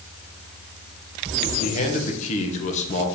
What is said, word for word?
He handed the key to a small